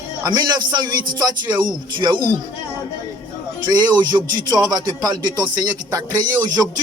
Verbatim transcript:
En mille neuf cent huit, toi tu es où? Tu es où? Tu es aujourd'hui, toi on va te parler de ton Seigneur qui t'a créé aujourd'hui.